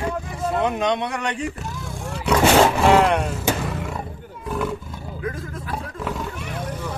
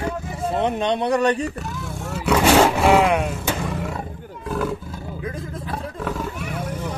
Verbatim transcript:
सोन ना मगर लगी